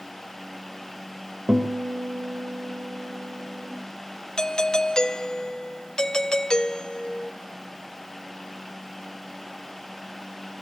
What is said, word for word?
(no speech)